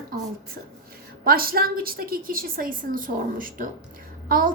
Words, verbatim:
altı. Başlangıçtaki kişi sayısını sormuştu. altı